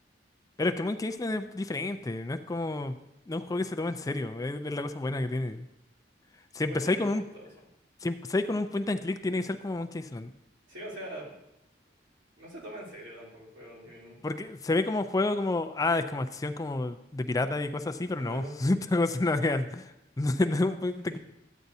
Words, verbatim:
Pero es que Monkey Island es diferente, no es como. No es un juego que se toma en serio, es, es la cosa buena que tiene. Si empezáis con un. Si empezáis con un point and click, tiene que ser como Monkey Island. Sí, o sea, no se toma en serio tampoco el juego. Tiene- Porque se ve como juego como. Ah, es como acción como de pirata y cosas así, pero no. Esta cosa no es real. No es un point and click.